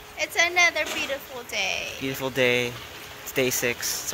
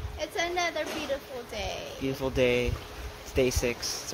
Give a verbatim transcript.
It's another beautiful day. Beautiful day. It's day six.